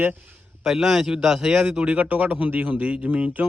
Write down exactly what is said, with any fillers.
ਪਹਿਲਾਂ ਐ ਸੀ ਦਸ ਹਜ਼ਾਰ ਦੀ ਤੂੜੀ ਘੱਟੋ ਘੱਟ ਹੁੰਦੀ ਹੁੰਦੀ ਜ਼ਮੀਨ ਚੋਂ